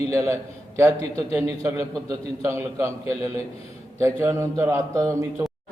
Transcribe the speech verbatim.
दिलेला आहे, त्या तिथं त्यांनी सगळ्या पद्धतीने चांगलं काम केलेलं आहे. त्याच्यानंतर आता मी